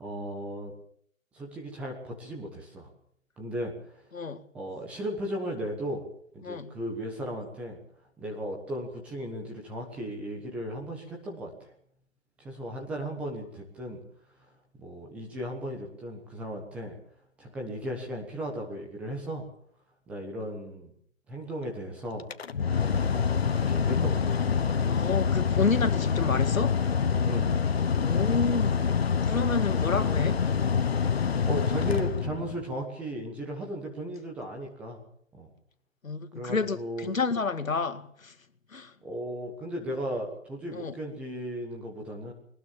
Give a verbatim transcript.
어, 솔직히 잘 버티지 못했어. 근데 응. 어, 싫은 표정을 내도 이제 응. 그 위에 사람한테 내가 어떤 고충이 있는지를 정확히 얘기를 한 번씩 했던 것 같아. 최소 한 달에 한 번이 됐든 뭐 이 주에 한 번이 됐든 그 사람한테 잠깐 얘기할 시간이 필요하다고 얘기를 해서 나 이런 행동에 대해서 얘기했던 것 같아. 어, 그 본인한테 직접 말했어? 응. 오, 그러면은 뭐라고 해? 어, 자기 잘못을 정확히 인지를 하던데 본인들도 아니까. 어. 음, 그래도 그래가지고 괜찮은 사람이다. 어 근데 내가 도저히 못 응. 견디는 것보다는